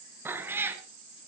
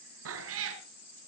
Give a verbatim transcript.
(no speech)